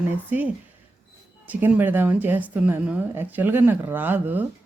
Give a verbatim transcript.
అనేసి చికెన్ పెడదామని చేస్తున్నాను. యాక్చువల్గా నాకు రాదు,